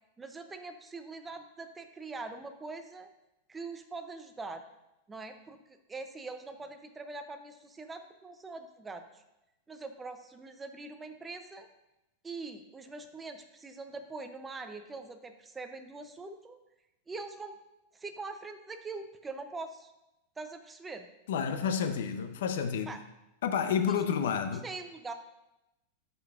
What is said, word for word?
Mas eu tenho a possibilidade de até criar uma coisa que os pode ajudar, não é? Porque é assim, eles não podem vir trabalhar para a minha sociedade porque não são advogados. Mas eu posso lhes abrir uma empresa e os meus clientes precisam de apoio numa área que eles até percebem do assunto e eles vão, ficam à frente daquilo, porque eu não posso. Estás a perceber? Claro, faz sentido, faz sentido. Pá, Epá, e por outro isto lado, é ilegal.